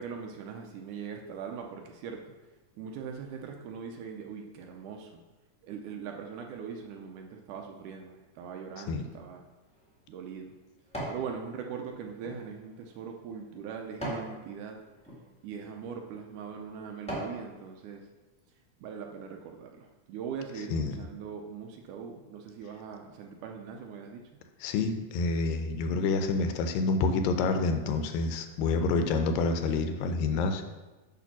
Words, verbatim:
me lo mencionas así, me llega hasta el alma porque es cierto. Muchas de esas letras que uno dice hoy de, uy, qué hermoso. El, el, la persona que lo hizo en el momento estaba sufriendo, estaba llorando, sí. estaba dolido. Pero bueno, es un recuerdo que nos dejan, es un tesoro cultural, es identidad y es amor plasmado en una melodía, entonces vale la pena recordarlo. Yo voy a seguir sí. escuchando música, Hugo. No sé si vas a salir para el gimnasio, me habías dicho. Sí, eh, yo creo que ya se me está haciendo un poquito tarde, entonces voy aprovechando para salir para el gimnasio.